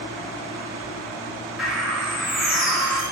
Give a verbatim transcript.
(no speech)